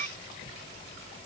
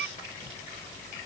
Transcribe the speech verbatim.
(no speech)